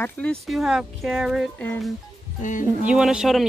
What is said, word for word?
At least you have carrot and... and you um, want to show them